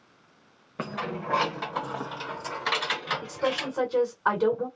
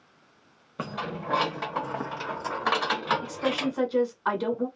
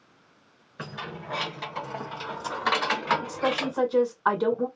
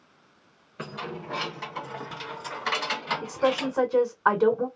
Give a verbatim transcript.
Expressions such as, I don't want